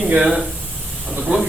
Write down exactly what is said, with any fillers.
நீங்க அந்த குழந்தை